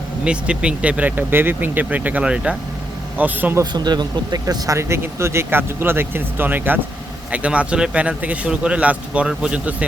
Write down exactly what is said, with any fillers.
মিষ্টি পিঙ্ক টাইপের একটা বেবি পিঙ্ক টাইপের একটা কালার, এটা অসম্ভব সুন্দর এবং প্রত্যেকটা শাড়িতে কিন্তু যে কাজগুলো দেখছেন স্টোনের কাজ, একদম আঁচলের প্যানেল থেকে শুরু করে লাস্ট বর্ডার পর্যন্ত সেম